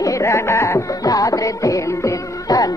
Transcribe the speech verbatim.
ಕಿರಣ ನಾದ್ರೆ